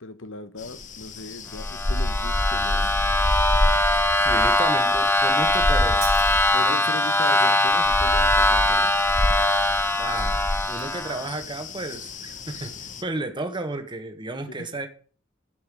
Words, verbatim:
Pero pues la verdad, no sé, ya es como el gusto, ¿no? Sí, también por, por gusto, pero ¿por qué se le gusta la Coca-Cola? ¿Si usted le gusta Coca-Cola? Ah, uno que trabaja acá, pues, pues le toca porque digamos que esa es